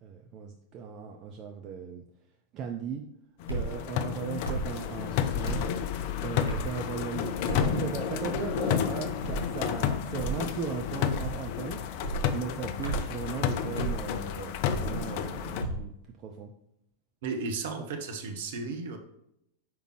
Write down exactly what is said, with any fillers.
euh, un, un genre de candy que on va faire c'est vraiment sur un temps enfantin, mais ça touche vraiment des thèmes euh, plus profonds. Et, et ça, en fait, ça c'est une série. euh,